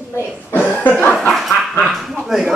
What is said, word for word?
Live. There you go.